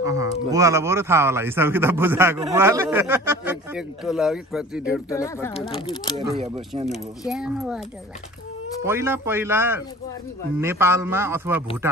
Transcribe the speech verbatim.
बुवालाई बरु थाहा होला हिसाब किताब बुझाएको बुवाले एक एक तोला कति डेढ तोला कति धेरै अब सानो हो सानो हो पहिला पहिला नेपालमा अथवा भुटान